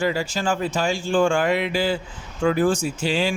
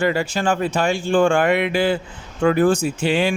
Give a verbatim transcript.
Reduction of ethyl chloride produce ethane.